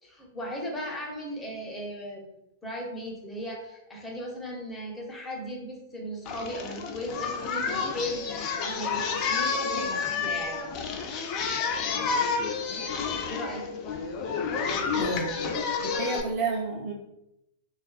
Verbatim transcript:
وعايزة بقى أعمل برايد ميدز، اللي هي أخلي مثلا كذا حد يلبس من صحابي أو من اخواتي بحيث ان الأوكيجن والفلوس تبقى أحلى يعني. ايه رأيك في الحوار ده؟ هي كلها